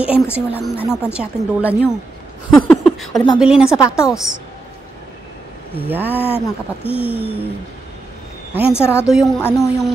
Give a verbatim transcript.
M kasi walang ano, pan-shopping lola nyo. Wala mabili ng sapatos. Yan mga kapatid. Ayan, sarado yung ano, yung